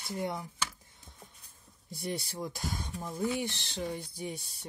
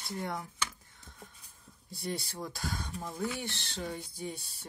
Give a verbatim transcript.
здесь вот малыш, здесь